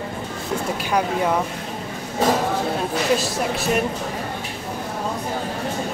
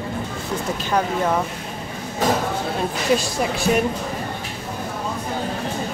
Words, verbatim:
This is the caviar and fish section.